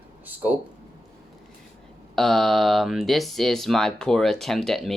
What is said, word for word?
scope. Um, this is my poor attempt at making